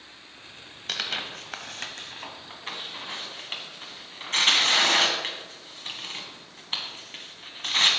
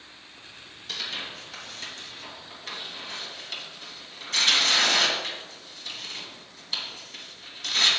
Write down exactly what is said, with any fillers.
(no speech)